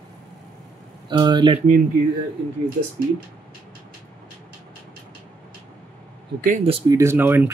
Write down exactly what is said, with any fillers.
Uh, let me increase, uh, increase the speed. Okay, the speed is now increased.